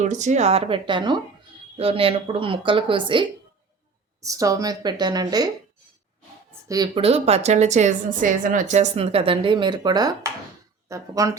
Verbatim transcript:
తుడిచి ఆరబెట్టాను. నేను ఇప్పుడు ముక్కలు కోసి స్టవ్ మీద పెట్టానండి. ఇప్పుడు పచ్చళ్ళు సీజన్ వచ్చేస్తుంది కదండి, మీరు కూడా తప్పకుండా